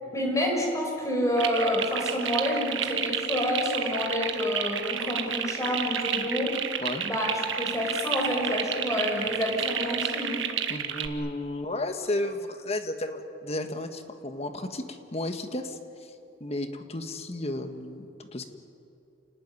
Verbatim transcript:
Mais même, je pense que, heu, enfin, ça m'enlève quelque chose, ça m'enlève, heu, comme mon charme ou Ouais. bah, je préfère ça, en fait, il y a toujours, heu, des alternatives. Mmh, ouais, c'est vrai, des alter des alternatives parfois moins pratiques, moins efficaces, mais tout aussi, hem, tout aussi